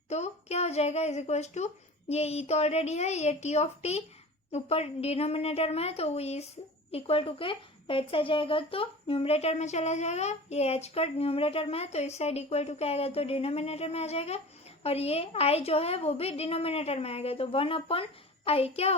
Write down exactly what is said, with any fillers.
तो क्या हो जाएगा, इज इक्वल टू ये ई तो ऑलरेडी है, ये टी ऑफ टी ऊपर डिनोमिनेटर में है तो इस इक्वल टू के एच आ जाएगा तो न्यूमरेटर में चला जाएगा, ये एच का न्यूमरेटर में है तो इस साइड इक्वल टू क्या आएगा तो डिनोमिनेटर में आ जाएगा, और ये आई जो है वो भी डिनोमिनेटर में आएगा तो वन अपॉन आई क्या